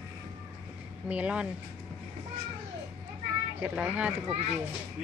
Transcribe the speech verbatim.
เมลอนเจ็ดร้อยห้าสิบหกเยน